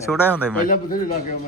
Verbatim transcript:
ਛੋਟਾ ਹੁੰਦਾ ਮੈਂ ਪਹਿਲਾਂ ਬਥੇਰੇ ਲਾ ਕੇ ਆਉਂਦਾ